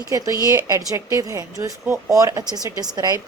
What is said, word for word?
ठीक है, तो ये एडजेक्टिव है जो इसको और अच्छे से डिस्क्राइब